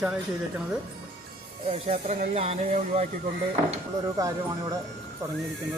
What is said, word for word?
ചെയ്തിരിക്കുന്നത് ക്ഷേത്രങ്ങളിൽ ആനയെ ഒഴിവാക്കിക്കൊണ്ട് ഉള്ളൊരു കാര്യമാണ് ഇവിടെ തുടങ്ങിയിരിക്കുന്നത്.